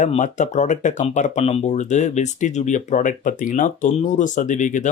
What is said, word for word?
மற்ற ப்ராடக்டை கம்பேர் பண்ணும்பொழுது வெஸ்டிஜுடைய ப்ராடக்ட் பார்த்தீங்கன்னா தொண்ணூறு சதவிகிதம்